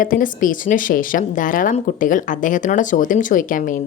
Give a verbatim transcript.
അദ്ദേഹത്തിൻ്റെ സ്പീച്ചിന് ശേഷം ധാരാളം കുട്ടികൾ അദ്ദേഹത്തിനോട് ചോദ്യം ചോദിക്കാൻ വേണ്ടി